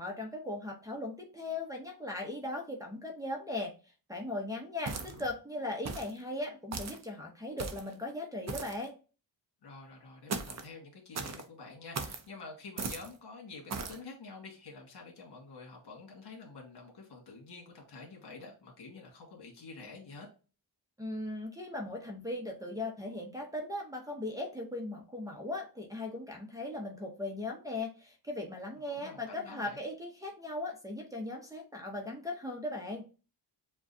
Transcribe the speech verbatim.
Ở trong cái cuộc họp thảo luận tiếp theo và nhắc lại ý đó khi tổng kết nhóm nè. Phản hồi ngắn nha, tích cực như là ý này hay á, cũng sẽ giúp cho họ thấy được là mình có giá trị đó bạn. Rồi, rồi, rồi, để mình làm theo những cái chia sẻ của bạn nha. Nhưng mà khi mà nhóm có nhiều cái cá tính khác nhau đi, thì làm sao để cho mọi người họ vẫn cảm thấy là mình là một cái phần tự nhiên của tập thể như vậy đó, mà kiểu như là không có bị chia rẽ gì hết? Ừm, khi mà mỗi thành viên được tự do thể hiện cá tính á, mà không bị ép theo khuôn mẫu khuôn mẫu á, thì ai cũng cảm thấy là mình thuộc về nhóm nè. Cái việc mà lắng nghe Cũng á, là một và cách kết đó hợp nè. cái ý kiến khác nhau á, sẽ giúp cho nhóm sáng tạo và gắn kết hơn đó bạn.